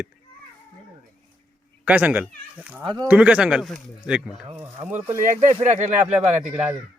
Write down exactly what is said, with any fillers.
काय सांगाल तुम्ही, काय सांगाल? एक मिनिट. अमोल कोल्हे एकदा फिरा करणे आपल्या भागात तिकडे अजून